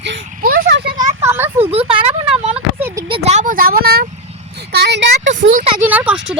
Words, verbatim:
পুরো সরষে গাছ তো আমরা ফুলগুলো পারাবো না, মনে করছি এদিক দিয়ে যাবো যাবো না, কারণ এটা একটা ফুল, তাই জন্য আর কষ্ট দেয়।